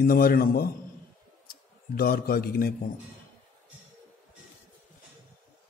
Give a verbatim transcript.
இந்த மாதிரி நம்ம டார்க் ஆக்கிக்கினே போகணும்.